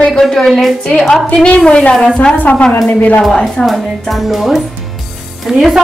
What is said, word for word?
को टोयलेट चाहिँ अति नै मैला रहेछ, सफा गर्ने बेला भएछ भनेर जान्नुहोस्। अनि यो